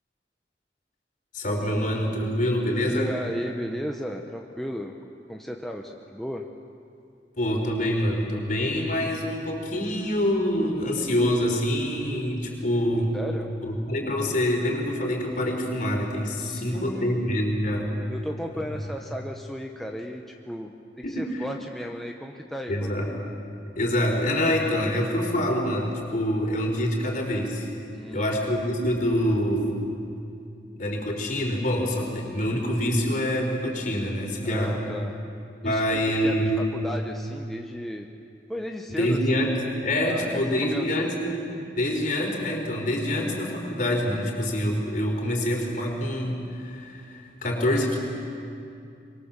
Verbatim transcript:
Salve, meu mano, tranquilo, E beleza? aí, beleza? Tranquilo? Como você tá, Wilson? De boa? Pô, tô bem, mano, tô bem, mas um pouquinho ansioso assim, tipo, Sério? eu falei pra você, lembra que eu falei que eu parei de fumar, né? Tem cinco ou seis Sim. meses já. Eu tô acompanhando essa saga sua aí, cara, e, tipo, tem que ser forte mesmo, né? E como que tá aí? Exato. Exato. É, não, então, é o que eu falo, mano, tipo, é um dia de cada vez. Eu acho que o Uhum. vício do, da nicotina, bom, só, meu único vício é nicotina, né? Ah, Cigarro. tá. Isso desde que época de Mas faculdade, assim, desde... Foi desde cedo, desde assim? antes, é, Ah, é? tipo, Você desde comentou. antes, desde antes, é, então, desde antes da faculdade, mano. Tipo assim, eu, eu comecei a fumar com catorze,